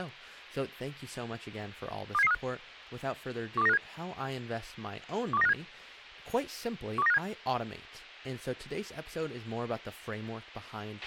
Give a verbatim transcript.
So thank you so much again for all the support. Without further ado, how I invest my own money. Quite simply, I automate. And so today's episode is more about the framework behind